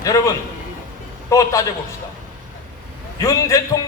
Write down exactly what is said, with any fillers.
여러분, 또 따져봅시다. 윤 대통령